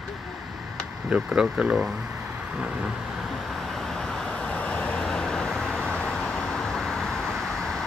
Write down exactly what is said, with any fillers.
Yo creo que lo... No, no.